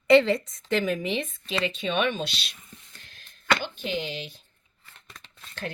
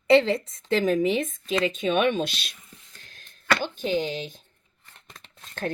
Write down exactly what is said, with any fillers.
evet dememiz gerekiyormuş. Okey.